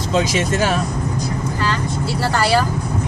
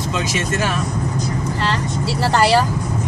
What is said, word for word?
Pittsburgh City na. Ha? Dito na tayo?